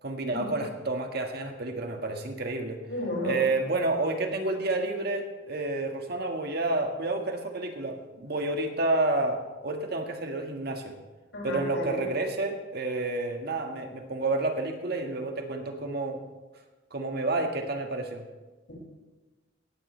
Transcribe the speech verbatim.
combinado con las tomas que hacen en las películas, me parece increíble. Eh, bueno, hoy que tengo el día libre, eh, Rosana, voy a, voy a buscar esta película. Voy ahorita, ahorita tengo que salir al gimnasio, pero en Ah, lo que ok. regrese, eh, nada, me, me pongo a ver la película y luego te cuento cómo, cómo me va y qué tal me pareció.